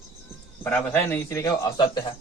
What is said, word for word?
बराबर है नहीं, इसलिए क्या औसत है।